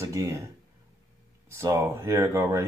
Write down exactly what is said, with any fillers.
again. So here it go right